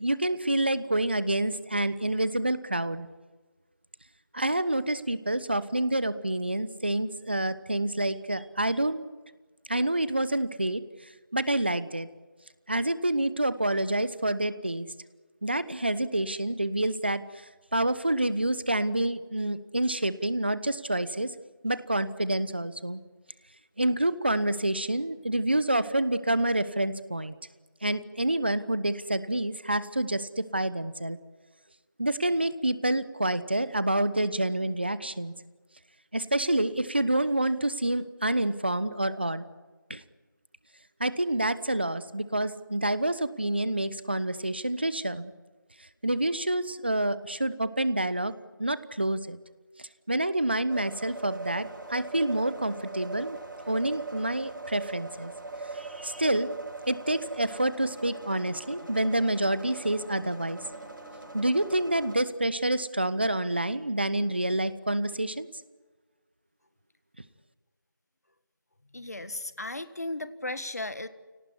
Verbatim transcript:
You can feel like going against an invisible crowd. I have noticed people softening their opinions, saying uh, things like, uh, I don't, I know it wasn't great, but I liked it, as if they need to apologize for their taste. That hesitation reveals that powerful reviews can be mm, in shaping not just choices, but confidence also. In group conversation, reviews often become a reference point, and anyone who disagrees has to justify themselves. This can make people quieter about their genuine reactions, especially if you don't want to seem uninformed or odd. I think that's a loss because diverse opinion makes conversation richer. Reviews should, uh, should open dialogue, not close it. When I remind myself of that, I feel more comfortable owning my preferences. Still, it takes effort to speak honestly when the majority says otherwise. Do you think that this pressure is stronger online than in real life conversations? Yes, I think the pressure is